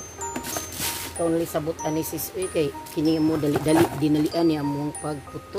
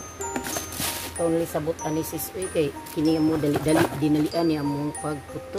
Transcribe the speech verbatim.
Only sabot ani sis eh, kay kini mo dali dali dinalian ni among pagputo.